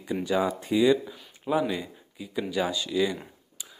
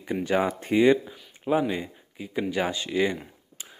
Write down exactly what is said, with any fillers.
กันยาเทียดล้านเนี่ยกิกันยาเอง